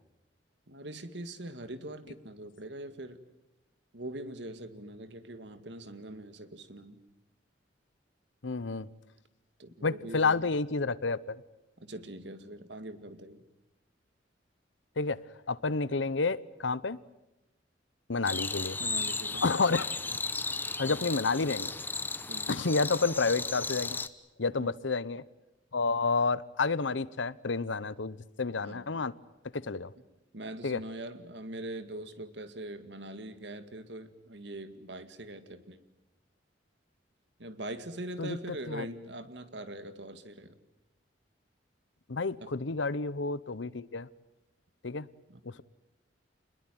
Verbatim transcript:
ऋषिकेश से हरिद्वार कितना दूर पड़ेगा, या फिर वो भी मुझे ऐसा घूमना था क्योंकि वहाँ पे ना संगम है ऐसा कुछ सुना। हम्म हम्म। तो वो बट भी फिलहाल तो यही चीज रख रहे हैं अपन। अच्छा ठीक है, तो फिर आगे का बताइए। ठीक है, अपन निकलेंगे कहाँ पे, मनाली के लिए। मनाली के लिए। और और जब अपनी मनाली रहेंगे या तो अपन प्राइवेट कार से जाएंगे या तो बस से जाएंगे, और आगे तुम्हारी इच्छा है, ट्रेन से जाना है तो जिससे भी जाना है वहाँ तक के चले जाओ। मैं तो ठीक सुना है। यार, अ, मेरे दोस्त लोग तो ऐसे मनाली गए थे तो ये बाइक से गए थे अपने। या बाइक से सही तो रहता है, दिक्कत फिर क्या है, रेंट अपना कार रहेगा तो और सही रहेगा। भाई अब खुद की गाड़ी हो तो भी ठीक है। ठीक है, उस